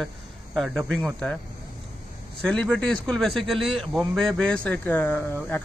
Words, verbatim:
Dubbing होता है। Celebrity school basically Bombay base एक